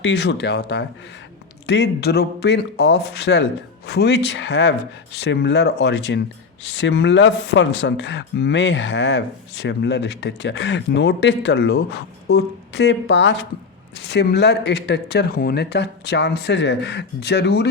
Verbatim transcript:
Tissue क्या होता है? The grouping of cell which have similar origin, similar function, may have similar structure. Notice कर लो, उसके पास similar structure होने का चांसेस है, जरूरी